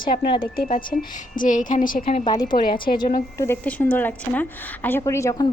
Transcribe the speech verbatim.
আপনারা দেখতেই পাচ্ছেন যে এখানে সেখানে বালি পড়ে আছে, এর জন্য একটু দেখতে সুন্দর লাগছে না। আশা করি যখন